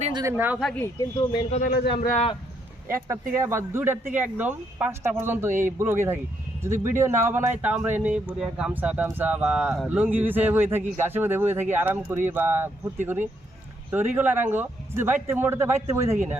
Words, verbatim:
দিন যদি নাও থাকি, কিন্তু মেন কথা হলো যে আমরা একটার থেকে বা দুইটার থেকে একদম পাঁচটা পর্যন্ত এই ব্লগে থাকি। যদি ভিডিও নাও বানাই তা আমরা এনে বলি গামছা টামছা বা লুঙ্গি বিছিয়ে বয়ে থাকি, গাছে মধ্যে বয়ে থাকি, আরাম করি বা ফুর্তি করি। তো রেগুলার আঙ্গ যদি বাইতে মোটতে বাইতে বই থাকি না,